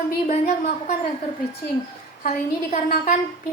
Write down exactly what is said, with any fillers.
lebih banyak melakukan transfer pitching. Hal ini dikarenakan